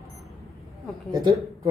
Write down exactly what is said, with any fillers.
Okay.